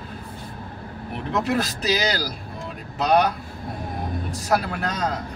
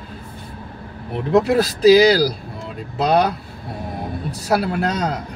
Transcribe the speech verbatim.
Oh, di ba pero still? Oh, di ba? Oh, unsa naman na?